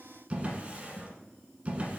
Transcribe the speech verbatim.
(no speech)